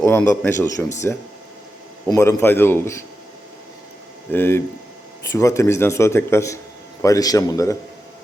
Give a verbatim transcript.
Onu anlatmaya çalışıyorum size. Umarım faydalı olur. Ee, sülfat temizliğinden sonra tekrar paylaşacağım bunları.